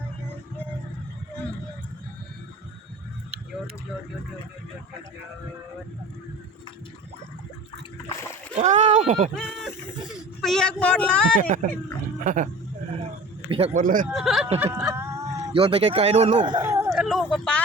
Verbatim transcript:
Yun, yun, yun, yun, yun, yun, yun. Wow!เปียกหมดเลยเปียกหมดเลยโยนไปไกลๆนู่นลูกก็ลูกกับป้า